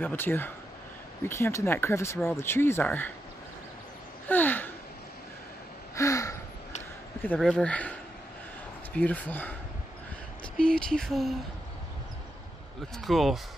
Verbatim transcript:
be able to. We camped in that crevice where all the trees are. Look at the river. It's beautiful. It's beautiful. Looks cool.